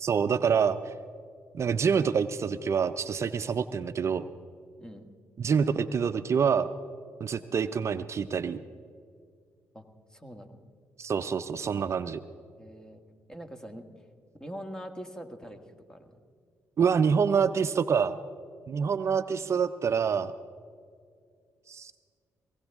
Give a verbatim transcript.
そう、だから、なんかジムとか行ってた時は、ちょっと最近サボってんだけど、うん。ジムとか行ってた時は、絶対行く前に聞いたり、あ、そうなの。そうそうそう、そんな感じ。えー、え、なんかさ、に日本のアーティストだと誰聞くとかある？うわ、日本のアーティストか。日本のアーティストだったら、